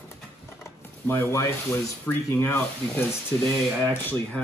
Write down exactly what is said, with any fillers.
My wife was freaking out because today I actually had